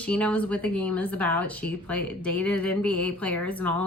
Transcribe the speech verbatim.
She knows what the game is about. She played, dated N B A players and all